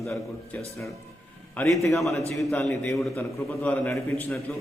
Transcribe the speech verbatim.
గుర్తు చేస్తున్నాడు. ఆ రీతిగా మన జీవితాల్ని దేవుడు తన కృప ద్వారా నడిపించినట్లు